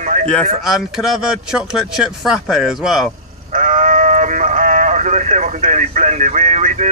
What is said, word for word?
Yeah, and can I have a chocolate chip frappe as well? Um, uh, I'm going to see if I can do any blended. We, we do